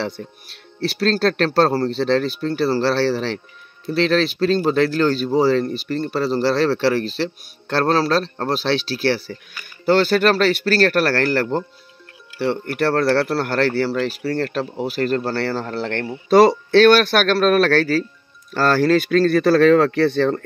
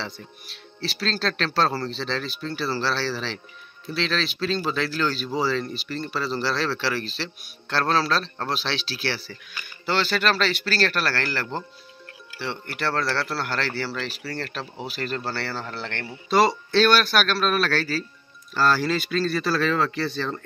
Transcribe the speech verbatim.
আছে স্প্রিংটা টেম্পার কমে গেছে ডাইরেক্ট স্প্রিংটা জঙ্গার হাইয়ে ধরাই কিন্তু এটার স্প্রিং বদলাই দিলে হয়ে যাব স্প্রিং পরে জঙ্গার হাইয়ে বেকার হয়ে গেছে কার্বন আমরার আবার সাইজ ঠিকই আছে তো সেটা আমরা স্প্রিং একটা লাগাই লাগবো তো এটা আবার জায়গা তো না হারাই দিই আমরা স্প্রিং একটা ও সাইজের বানাই না হারা লাগাইমু তো এই ওয়ার্কস আগে আমরা লাগাই দিই হিনো স্প্রিং যেহেতু লাগাইব বাকি আছে এখন